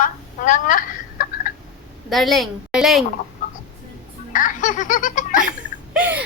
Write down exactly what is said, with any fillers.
Nga nga. Darling, darling.